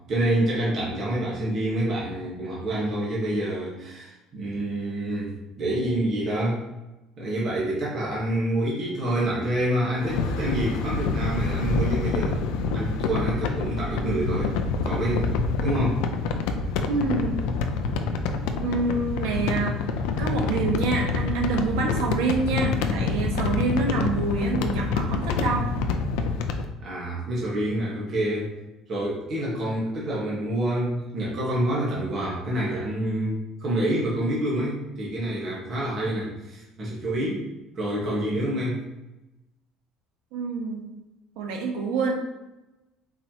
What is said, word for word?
Cho nên cho nên tặng cho mấy bạn sinh viên, mấy bạn cùng học với anh thôi, chứ bây giờ ừm, để gì gì đó. Ờ, như vậy thì chắc là anh mua ít ít thôi tặng cho em, anh thích cái gì của Việt Nam này anh mua, chứ bây giờ anh qua anh cũng tặng ít người thôi, còn cái đúng không? Ừm, ừm, này à, có một điều nha, anh anh đừng mua bánh sầu riêng nha, tại sầu riêng nó nồng mùi á, người Nhật họ không thích đâu. À cái sầu riêng là ok rồi, ý là còn tức là mình mua Nhật có văn hóa là tặng quà, cái này thì anh không để ý mà không biết luôn ấy, thì cái này là khá là hay này, anh sẽ chú ý. Rồi còn gì nữa không em? Ừm, hồi nãy em cũng quên,